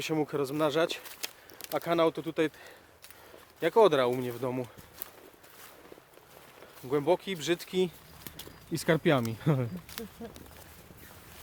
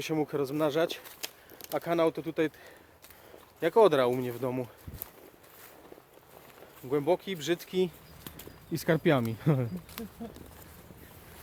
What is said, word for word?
się mógł rozmnażać, a kanał to tutaj jak Odra u mnie w domu. Głęboki, brzydki i z karpiami.